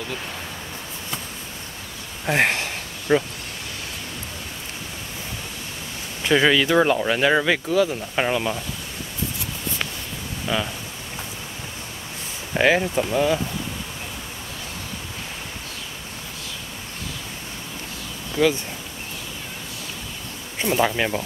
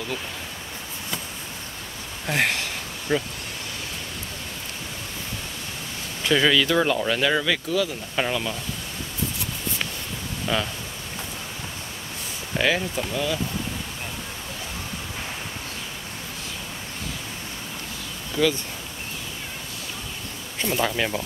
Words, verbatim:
度。哎，热。这是一对老人在这喂鸽子呢，看着了吗？啊。哎，这怎么？鸽子这么大个面包？